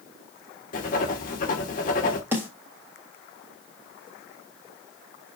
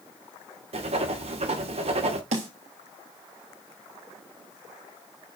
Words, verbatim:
(no speech)